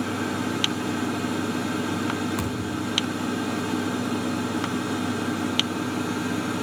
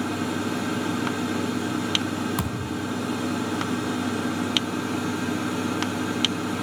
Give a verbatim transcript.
(no speech)